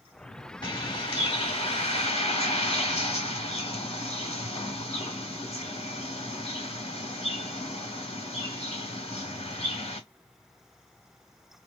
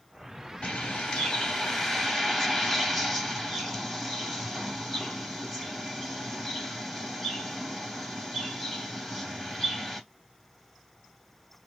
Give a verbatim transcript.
(no speech)